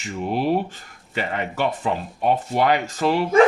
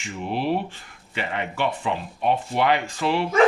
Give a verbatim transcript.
shoe that I got from Off-White. So